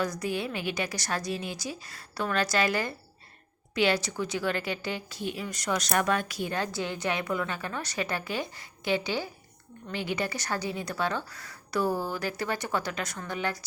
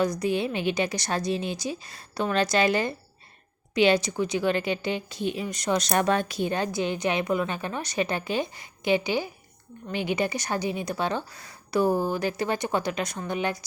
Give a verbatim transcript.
Sauce দিয়ে ম্যাগিটাকে সাজিয়ে নিয়েছি। তোমরা চাইলে পেঁয়াজ কুচি করে কেটে শসা বা ক্ষীরা যে যাই বলো না কেন সেটাকে কেটে ম্যাগিটাকে সাজিয়ে নিতে পারো। তো দেখতে পাচ্ছ কতটা সুন্দর লাগছে।